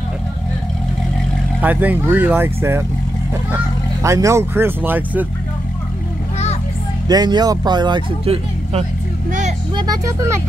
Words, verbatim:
I think Bree likes that. I know Chris likes it. Danielle probably likes it too. Huh? We're about to open my